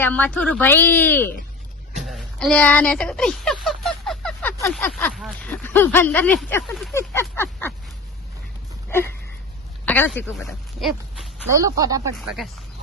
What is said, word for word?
મથુર ભાઈ એટલે આને છોકરી બંદર ને છોકરી આગળ શીખું બધા એ લઈ લો ફટાફટ પકસ